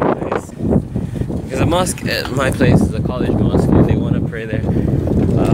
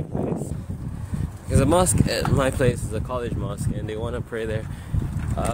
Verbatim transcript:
place. Because a mosque at my place is a college mosque and they want to pray there. Uh,